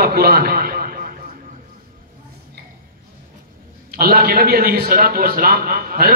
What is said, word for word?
कुरान है। अल्लाह के नबी अलैहिस्सलातु वस्सलाम